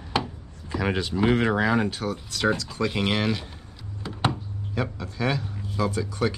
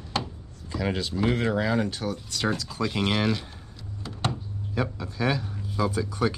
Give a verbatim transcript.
Kind of just move it around until it starts clicking in. Yep, okay. Felt it click